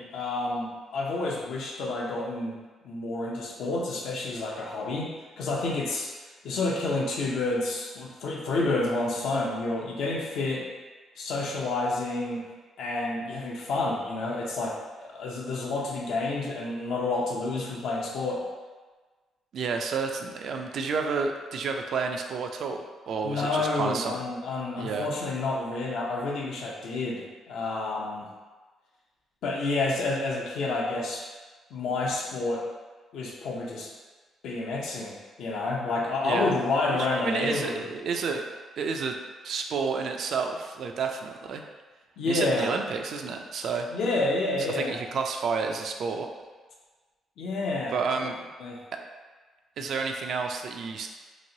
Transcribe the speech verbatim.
Um, I've always wished that I'd gotten more into sports, especially as like a hobby, because I think it's you're sort of killing two birds, three three birds with one stone. You're you're getting fit, socializing, and you're having fun. You know, it's like there's, there's a lot to be gained and not a lot to lose from playing sport. Yeah, certainly. Um, did you ever did you ever play any sport at all, or was no, it just kind of something? Un, un, yeah. Unfortunately, not really. I, I really wish I did. Um, but yeah, as, as, as a kid, I guess my sport was probably just BMXing. You know, like I, yeah. I would ride around. I mean, it is a, it is a it is a sport in itself, though. Definitely. Yeah. It's in the Olympics, isn't it? So yeah, yeah. So yeah. I think you can classify it as a sport. Yeah. But um. Yeah. Is there anything else that you